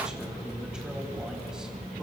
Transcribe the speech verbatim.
maternal blindness.